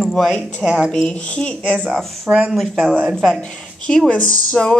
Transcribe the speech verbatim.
White tabby. He is a friendly fella. In fact, he was so